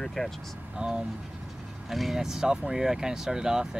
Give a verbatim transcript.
Catches. Um, I mean, as sophomore year, I kind of started off at